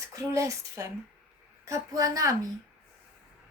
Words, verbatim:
z królestwem, kapłanami.